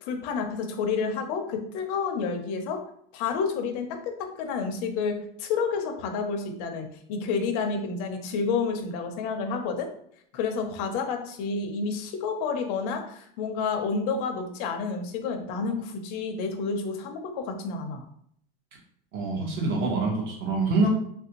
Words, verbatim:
불판 앞에서 조리를 하고 그 뜨거운 열기에서 바로 조리된 따끈따끈한 음식을 트럭에서 받아볼 수 있다는 이 괴리감이 굉장히 즐거움을 준다고 생각을 하거든. 그래서 과자같이 이미 식어버리거나 뭔가 온도가 높지 않은 음식은 나는 굳이 내 돈을 주고 사 먹을 것 같지는 않아. 어 확실히 너가 말한 것처럼